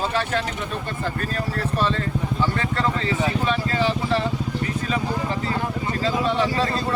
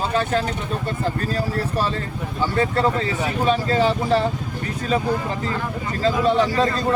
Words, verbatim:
అవకాశాన్ని ప్రతి ఒక్కరు సద్వినియోగం చేసుకోవాలి. అంబేద్కర్ ఒక ఎస్సీ కులానికే కాకుండా బీసీలకు ప్రతి చిన్న కులాలందరికీ కూడా